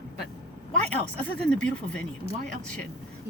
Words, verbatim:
But why else, other than the beautiful venue, why else should